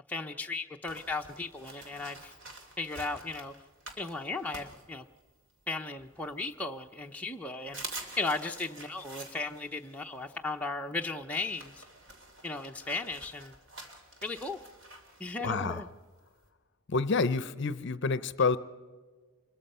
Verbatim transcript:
a family tree with thirty thousand people in it, and I figured out, you know, you know who I am. I have, you know, family in Puerto Rico and, and Cuba, and you know, I just didn't know. The family didn't know. I found our original names, you know, in Spanish, and really cool. Wow. Well, yeah, you've you've you've been exposed